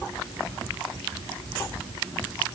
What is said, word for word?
(no speech)